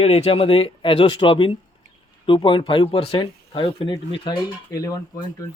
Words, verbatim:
याच्यामध्ये ॲझोस्ट्रॉबिन two point five percent, thiophanate methyl eleven point twenty